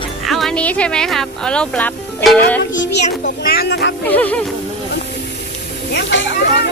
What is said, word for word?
เอาอันนี้ใช่ไหมครับเอาโลบลับเออเมื่อกี้เพียงตกน้ำนะครับ